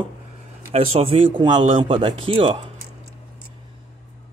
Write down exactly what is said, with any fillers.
Aí eu só venho com a lâmpada aqui, ó.